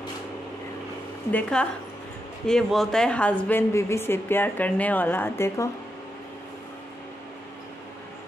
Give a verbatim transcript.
देखा, ये बोलता है हस्बैंड बीवी से प्यार करने वाला। देखो